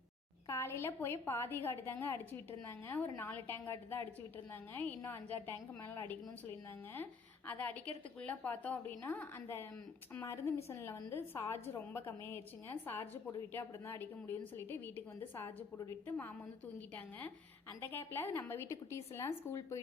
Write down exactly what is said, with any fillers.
காலையில் போய் பாதி காடு தாங்க அடிச்சு விட்டுருந்தாங்க. ஒரு நாலு டேங்க் காட்டு தான் அடிச்சு விட்டுருந்தாங்க. இன்னும் அஞ்சாறு டேங்க்கு மேலே அடிக்கணும்னு சொல்லியிருந்தாங்க. அதை அடிக்கிறதுக்குள்ளே பார்த்தோம் அப்படின்னா அந்த மருந்து மிஷினில் வந்து சார்ஜ் ரொம்ப கம்மியாகிடுச்சுங்க. சார்ஜ் போட்டுவிட்டு அப்படி தான் அடிக்க முடியும்னு சொல்லிட்டு வீட்டுக்கு வந்து சார்ஜ் போட்டுவிட்டு மாமா வந்து தூங்கிட்டாங்க. அந்த கேப்பில் நம்ம வீட்டு குட்டீஸ்லாம் ஸ்கூல் போயிட்டு